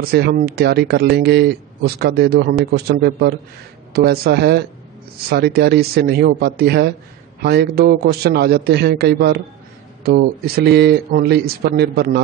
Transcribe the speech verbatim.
से हम तैयारी कर लेंगे, उसका दे दो हमें क्वेश्चन पेपर, तो ऐसा है सारी तैयारी इससे नहीं हो पाती है। हाँ, एक दो क्वेश्चन आ जाते हैं कई बार, तो इसलिए ओनली इस पर निर्भर ना